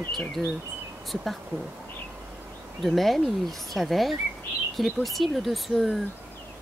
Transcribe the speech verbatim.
de ce parcours. De même, il s'avère qu'il est possible de se